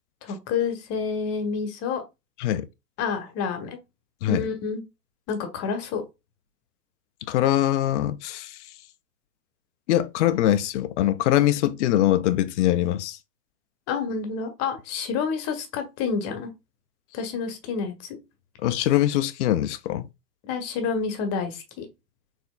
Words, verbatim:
特製味噌。はい。あ、ラーメン。はい。うん。なんか辛そ辛、いや、辛くないですよ。あの、辛味噌っていうのがまた別にあります。う。あ、本当だ。あ、白味噌使ってんじゃん。私の好きなやつ。あ、白味噌好きなんですか？あ、白味噌大好き。